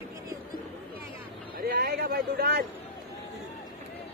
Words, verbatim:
अरे आएगा भाई, तू डाल।